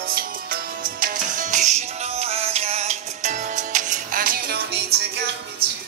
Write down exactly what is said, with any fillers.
You should know I got it, and you don't need to guide me to.